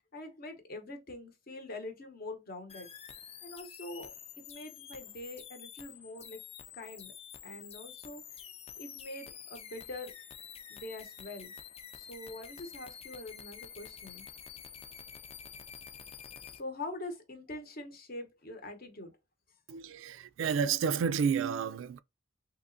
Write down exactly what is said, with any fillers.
and it made everything feel a little more grounded. And also, it made my day a little more like kind, and also it made a better day as well. So, I will just ask you another question. So, how does intention shape your attitude? Yeah, that's definitely uh,